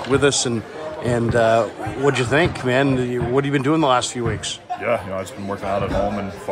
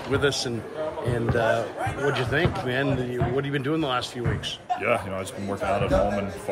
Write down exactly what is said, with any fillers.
with us, and and uh, what'd you think, man? What have you been doing the last few weeks? Yeah, you know, I've just been working out at home and